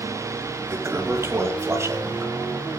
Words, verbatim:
The Gerber toilet flushing.